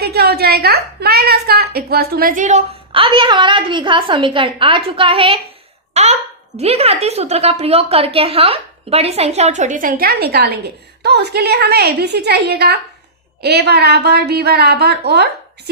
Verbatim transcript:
क्या हो जाएगा माइनस का, इक्वल टू में जीरो। अब ये हमारा द्विघात समीकरण आ चुका है। अब द्विघाती सूत्र का प्रयोग करके हम बड़ी संख्या और छोटी संख्या निकालेंगे। तो उसके लिए हमें एबीसी चाहिएगा, ए बराबर बी बराबर और